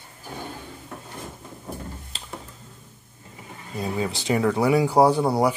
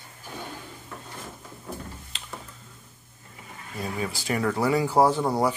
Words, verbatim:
And we have a standard linen closet on the left